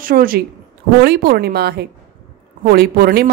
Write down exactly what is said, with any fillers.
रोजी होळी पौर्णिमा आहे. होळी पौर्णिमा